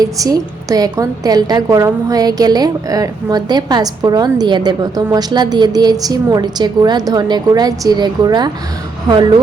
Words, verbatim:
দিয়েছি। তো এখন তেলটা গরম হয়ে গেলে মধ্যে পাঁচফোড়ন দিয়ে দেব। তো মশলা দিয়ে দিয়েছি মরিচে গুঁড়া, ধনে গুঁড়া, জিরে গুঁড়া, হলুদ